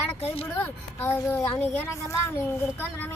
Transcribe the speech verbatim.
ಕೈ ಬಿಡು, ಅದು ಅವನಿಗೆ ಏನಾಗಲ್ಲ, ಅವ್ನು ಹಿಂಗೆ ಹಿಡ್ಕೊಂಡ್ರೆ